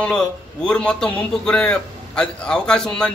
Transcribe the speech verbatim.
ఊరు మొత్తం ముంపుకు గురే అవకాశం ఉందని